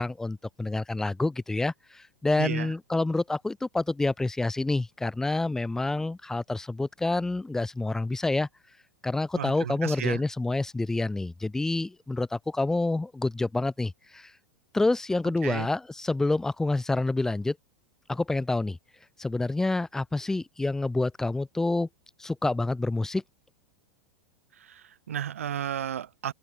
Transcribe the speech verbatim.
orang untuk mendengarkan lagu gitu ya. Iya. Dan kalau menurut aku itu patut diapresiasi nih, karena memang hal tersebut kan nggak semua orang bisa ya. Karena aku Wah, tahu terima kamu kasih ya. ngerjainnya semuanya sendirian nih. Jadi menurut aku kamu good job banget nih. Terus yang Oke. kedua, sebelum aku ngasih saran lebih lanjut, aku pengen tahu nih, sebenarnya apa sih yang ngebuat kamu tuh suka banget bermusik? Nah, eee, ak